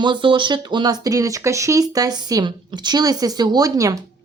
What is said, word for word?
Зошит у нас сторіночка шість та сім. Вчилися сьогодні